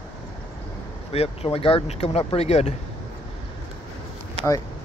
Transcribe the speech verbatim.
Yep, so my garden's coming up pretty good. All right.